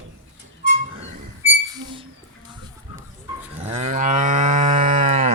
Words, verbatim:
(no speech)